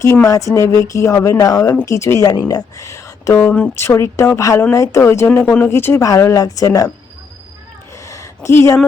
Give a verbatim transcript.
কি মাছ নেবে কি হবে না হবে আমি কিছুই জানি না। তো শরীরটাও ভালো নয়, তো ওই জন্য কোনো কিছুই ভালো লাগছে না। কি জানো